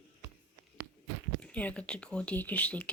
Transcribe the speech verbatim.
Я tylko od jakiejś